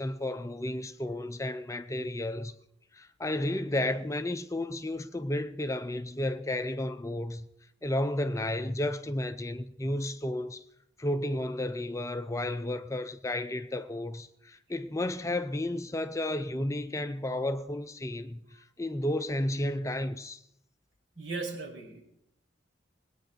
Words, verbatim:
for moving stones and materials. I read that many stones used to build pyramids were carried on boats along the Nile. Just imagine huge stones floating on the river while workers guided the boats. It must have been such a unique and powerful scene in those ancient times. Yes, Ravi.